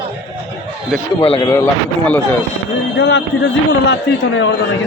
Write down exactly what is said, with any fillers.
দেখতে ভয় লাগে লাত্তি মারলো শেষ জীবনে লাত্তি তো নেই